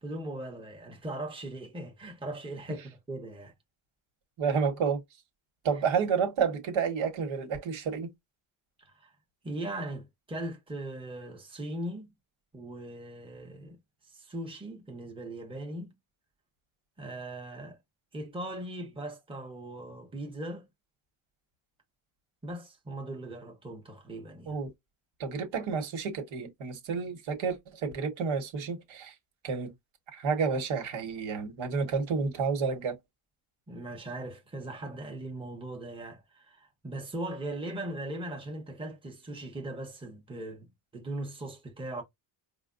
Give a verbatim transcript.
بدون مبالغة يعني تعرفش ليه تعرفش ايه الحكمة في كده يعني. فاهمك اه. طب هل جربت قبل كده اي اكل غير الاكل الشرقي؟ يعني كلت آه، صيني وسوشي بالنسبة للياباني، آه، إيطالي باستا وبيتزا. بس هما دول اللي جربتهم تقريبا يعني. أوه. تجربتك مع السوشي كانت ايه؟ انا ستيل فاكر تجربتي مع السوشي كانت حاجة بشعة حقيقي، يعني بعد ما اكلته كنت عاوز ارجع. مش عارف، كذا حد قال لي الموضوع ده يعني. بس هو غالبا غالبا عشان انت كلت السوشي كده بس ب... بدون الصوص بتاعه.